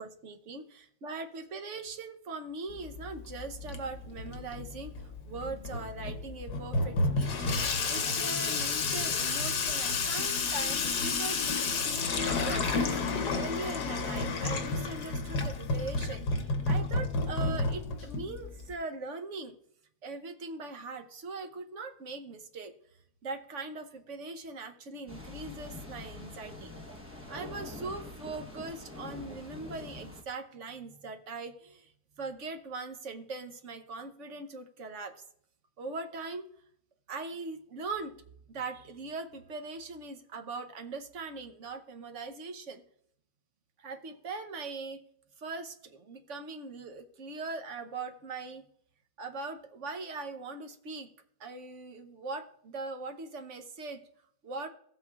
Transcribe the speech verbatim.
for speaking. But preparation for me is not just about memorizing words or writing a perfect speech. It's a mental, emotional, and sometimes even physical process. Earlier in my life, I misunderstood the preparation. I thought uh, it means uh, learning everything by heart, so I could not make mistake. That kind of preparation actually increases my anxiety. I was so focused on remembering exact lines that I forget one sentence, my confidence would collapse. Over time, I learned that real preparation is about understanding, not memorization. I prepared my first becoming l- clear about my about why I want to speak. I what the what is the message? What